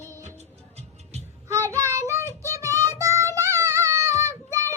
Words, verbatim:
হারানোর কি বেদনা